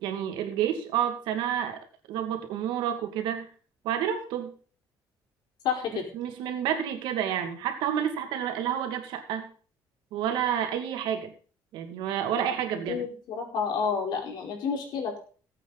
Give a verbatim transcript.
يعني الجيش اقعد سنة ضبط امورك وكده وبعدين اخطب. صح كده. مش من بدري كده يعني، حتى هما لسه حتى لا هو جاب شقة ولا اي حاجة يعني، ولا ولا اي حاجة بجد. بصراحة اه لا، ما ما دي مشكلة.